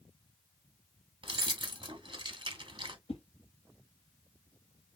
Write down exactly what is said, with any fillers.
(no speech)